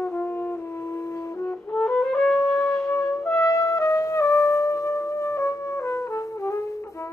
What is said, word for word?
(no speech)